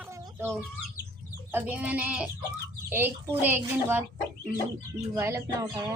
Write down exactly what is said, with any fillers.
तो अभी मैंने एक पूरे एक दिन बाद मोबाइल अपना उठाया